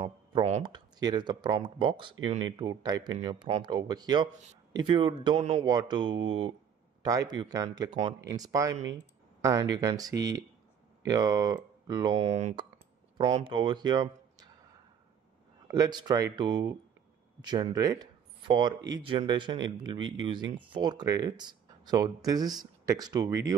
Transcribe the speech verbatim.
prompt. Here is the prompt box. You need to type in your prompt over here. If you don't know what to type, you can click on Inspire Me and you can see a long prompt over here. Let's try to generate. For each generation, it will be using four credits. So this is text to video.